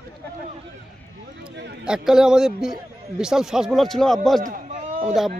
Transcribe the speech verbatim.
এককালে আমাদের বিশাল fast bowler ছিল আব্বাস, আমাদের